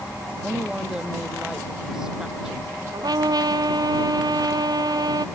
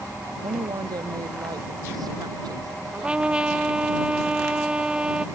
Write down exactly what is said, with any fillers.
Anyone that made light became a factory.